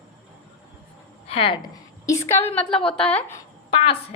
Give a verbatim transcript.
Had, इसका भी मतलब होता है पास है।